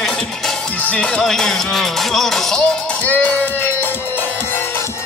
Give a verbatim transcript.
bizi ayırıyor son kez.